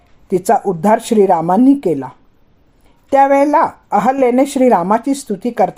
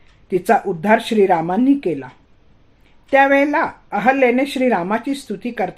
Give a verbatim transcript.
तिचा उद्धार श्रीरामांनी केला. त्यावेळेला अहल्येने श्रीरामाची स्तुती करताना